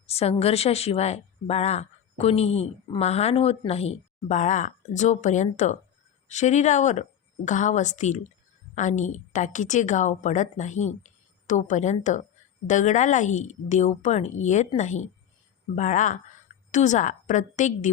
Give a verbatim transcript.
संघर्षाशिवाय बाळा कोणीही महान होत नाही. बाळा, जोपर्यंत शरीरावर घाव असतील आणि टाकीचे घाव पडत नाही तोपर्यंत दगडालाही देवपण येत नाही. बाळा, तुझा प्रत्येक दिवस